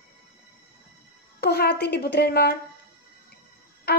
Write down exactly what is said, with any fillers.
കൊഹാത്തിന്റെ പുത്രന്മാർ